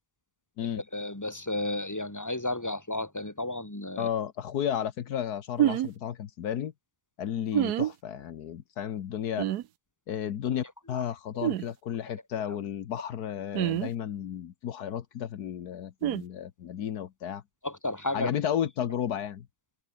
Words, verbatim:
امم. آه، بس آه، يعني عايز ارجع اطلعها تاني طبعا. اه، اخويا على فكره شهر العسل مم. بتاعه كان في بالي. قال لي مم. تحفه يعني، فاهم الدنيا. مم. آه، الدنيا كلها خضار مم. كده في كل حته، والبحر آه، مم. دايما في بحيرات كده في ال- في مم. ال- في المدينه وبتاع. اكتر حاجه عجبتها قوي التجربه يعني.